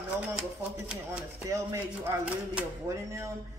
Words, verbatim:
no longer focusing on a stalemate. You are literally avoiding them.